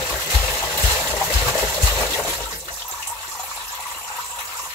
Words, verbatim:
(no speech)